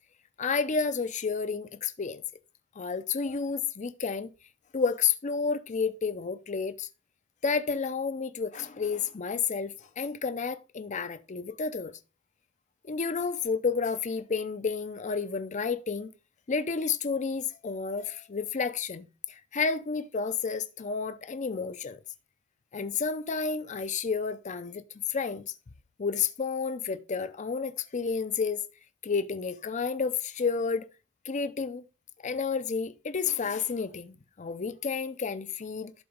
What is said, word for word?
ideas or sharing experiences. Also use weekend to explore creative outlets that allow me to express myself and connect indirectly with others. And you know, photography, painting, or even writing little stories or reflection help me process thought and emotions. And sometimes I share them with friends who respond with their own experiences, creating a kind of shared creative energy. It is fascinating how we can can feel